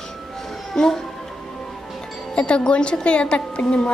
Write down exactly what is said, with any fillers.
Ну, это гонщик, я так понимаю.